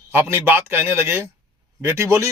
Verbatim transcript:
अपनी बात कहने लगे। बेटी बोली,